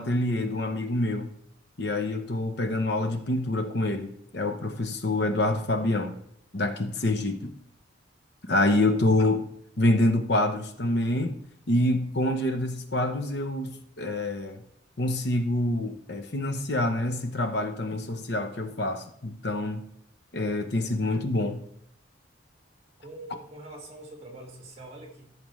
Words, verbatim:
ateliê de um amigo meu. E aí eu tô pegando aula de pintura com ele. É o professor Eduardo Fabião, daqui de Sergipe. Aí eu tô vendendo quadros também e com o dinheiro desses quadros eu é, consigo é, financiar, né, esse trabalho também social que eu faço. Então, é, tem sido muito bom. Com, com relação ao seu trabalho social, olha que